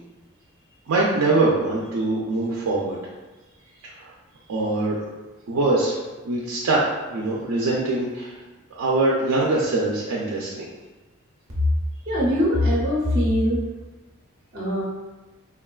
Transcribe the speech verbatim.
might never want to move forward, or worse, we'd stuck, you know, resenting our younger selves endlessly. Yeah, do you ever feel uh,